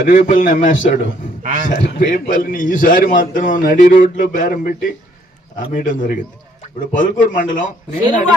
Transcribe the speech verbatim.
సర్వేపల్లిని అమ్మేస్తాడు. సర్వేపల్లిని ఈసారి మాత్రం నడి రోడ్లో బేరం పెట్టి అమ్మేయడం జరిగింది. ఇప్పుడు పలుకూరు మండలం